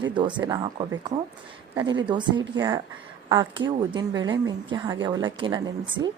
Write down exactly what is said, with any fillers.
ದೋಸೆನ ಹಾಕ್ಕೋಬೇಕು. ನಾನಿಲ್ಲಿ ದೋಸೆ ಹಿಟ್ಟಿಗೆ ಹಾಕಿ ಉದ್ದಿನಬೇಳೆ, ಮೆಂತ್ಯ ಹಾಗೆ ಅವಲಕ್ಕಿನ ನೆನೆಸಿ